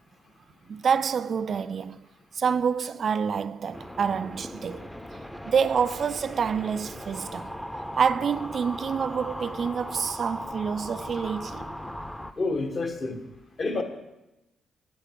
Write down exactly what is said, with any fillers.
That's a good idea. Some books are like that, aren't they? They offer a timeless wisdom. I've been thinking about picking up some philosophy lately. Oh, interesting. Any